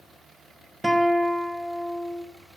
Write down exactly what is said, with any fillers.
(no speech)